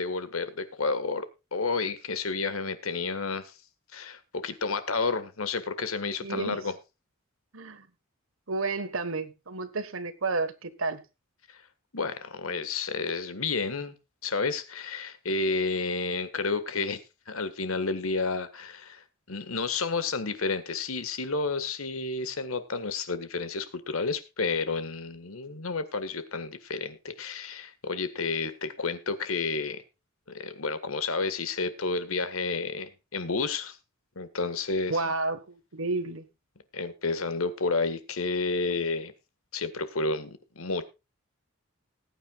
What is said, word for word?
de volver de Ecuador. Uy, que ese viaje me tenía un poquito matador. No sé por qué se me hizo tan Sí. largo. Cuéntame, ¿cómo te fue en Ecuador? ¿Qué tal? Bueno, pues es bien, ¿sabes? Eh, creo que al final del día n- no somos tan diferentes. Sí, sí, lo, sí se notan nuestras diferencias culturales, pero en- no me pareció tan diferente. Oye, te, te cuento que, eh, bueno, como sabes, hice todo el viaje en bus. Entonces, ¡Wow! ¡Qué increíble! empezando por ahí que siempre fueron muchos